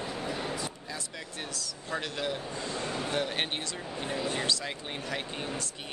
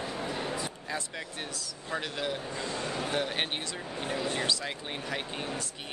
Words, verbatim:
aspect is part of the the end user. You know, when you're cycling, hiking, skiing,